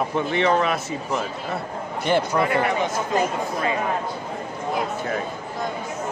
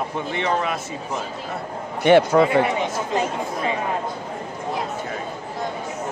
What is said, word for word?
I'll put Leo Rossi Bud, huh? Yeah, perfect. I have us fill the frame. Okay.